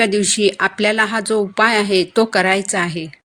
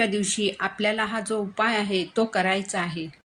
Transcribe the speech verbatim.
दिवशी आपल्याला हा जो उपाय आहे तो करायचा आहे.